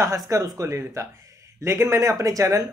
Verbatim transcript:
हंसकर उसको ले लेता। लेकिन मैंने अपने चैनल